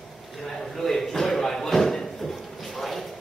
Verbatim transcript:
It was really a joyride, wasn't it?